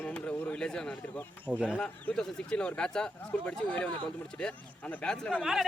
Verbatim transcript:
ஒரு வில்லேஜில் நடத்திருக்கோம். Okay. Two thousand சிக்ஸ்டீனில் ஒரு பேட்சாக ஸ்கூல் படித்து வெளியே வந்து டுவெல்த் முடிச்சுட்டு அந்த பேட்சில்